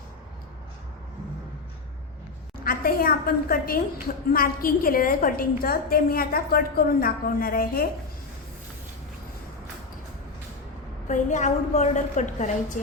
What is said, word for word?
आता हे आपण कटिंग मार्किंग केलेलं आहे कटिंगचं, ते मी आता कट करून दाखवणार आहे. पहिले आउट बॉर्डर कट करायचे.